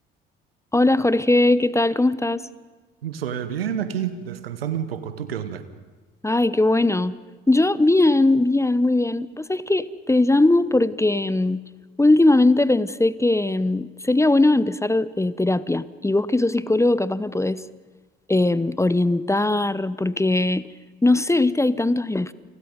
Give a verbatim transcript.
Hola Jorge, ¿qué tal? ¿Cómo estás? Soy bien aquí, descansando un poco. ¿Tú qué onda? Ay, qué bueno. Yo bien, bien, muy bien. Pues sabés que te llamo porque mm, últimamente pensé que mm, sería bueno empezar eh, terapia. Y vos que sos psicólogo, capaz me podés em, orientar, porque no sé, viste, hay tantos